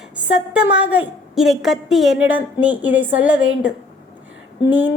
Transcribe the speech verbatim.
சத்தமாக இதை கத்தி என்னிடம் நீ இதை சொல்ல வேண்டும். நீ